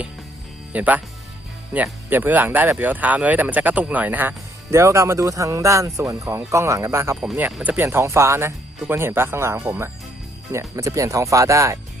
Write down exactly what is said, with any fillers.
เห็นปะเนี่ยเปลี่ยนพื้นหลังได้แบบเรียลไทม์เลยแต่มันจะกระตุกหน่อยนะฮะเดี๋ยวเรามาดูทางด้านส่วนของกล้องหลังกันบ้างครับผมเนี่ยมันจะเปลี่ยนท้องฟ้านะทุกคนเห็นปะข้างหลังผมอะเนี่ยมันจะเปลี่ยนท้องฟ้าได้